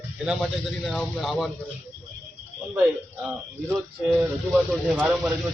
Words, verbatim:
એના માટે કરીને આહવાન કરે છે. ભાઈ વિરોધ છે, રજૂઆતો છે, વારંવાર રજૂઆત